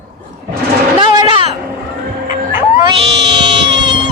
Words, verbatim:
No, we're not.